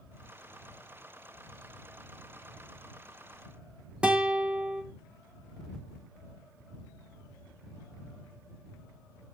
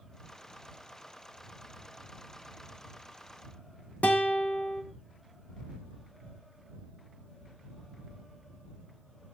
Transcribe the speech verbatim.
(no speech)